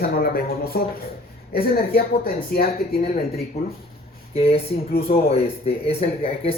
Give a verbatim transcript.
esa no la vemos nosotros. Es energía potencial que tiene el ventrículo, que es incluso, este, es el que es